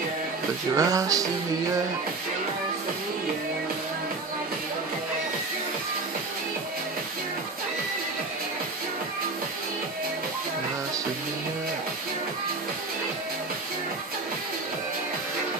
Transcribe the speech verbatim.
Put your ass in the air. Ass in the air.